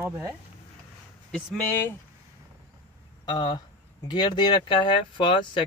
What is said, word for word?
knob है, इसमें gear दे रखा है फर्स्ट